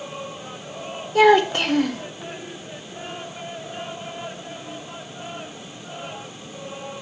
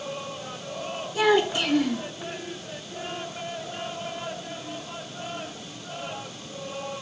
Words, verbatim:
Yeah, I can.